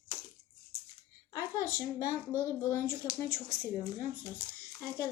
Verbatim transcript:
Arkadaşlar ben böyle baloncuk yapmayı çok seviyorum, biliyor musunuz? Arkadaşlar